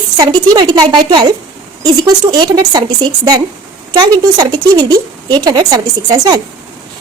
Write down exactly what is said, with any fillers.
seventy-three multiplied by twelve is equals to eight hundred seventy-six, then twelve into seventy-three will be eight hundred seventy-six as well.